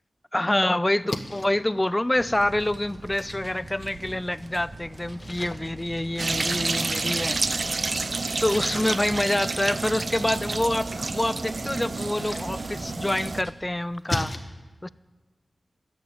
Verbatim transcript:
हाँ वही तो वही तो बोल रहा हूँ मैं, सारे लोग इम्प्रेस वगैरह करने के लिए लग जाते एकदम कि ये मेरी है, ये मेरी है, ये मेरी है। तो उसमें भाई मजा आता है। फिर उसके बाद वो आप वो आप देखते हो जब वो लोग ऑफिस ज्वाइन करते हैं उनका